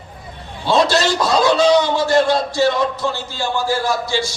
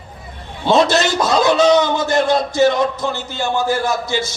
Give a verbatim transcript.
মোটেই ভালো না আমাদের রাজ্যের অর্থনীতি, আমাদের রাজ্যের